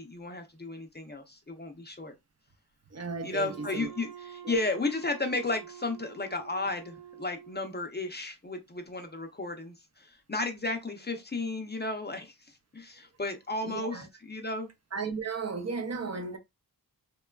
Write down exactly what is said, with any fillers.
You won't have to do anything else. It won't be short. Uh, You know, thank you so so you, you yeah, we just have to make like something like a odd like number ish with with one of the recordings. Not exactly fifteen, you know, like but yeah, almost, you know. I know. Yeah, no, and